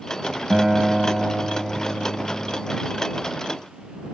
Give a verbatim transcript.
(no speech)